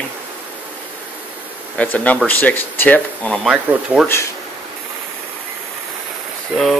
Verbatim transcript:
That's a number six tip on a micro torch. So